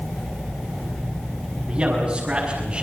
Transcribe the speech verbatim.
The yellow scratched and